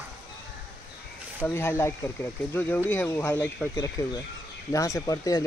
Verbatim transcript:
सभी हाईलाइट करके रखे, जो जरूरी है वो हाईलाइट करके रखे हुए हैं। जहाँ से पढ़ते हैं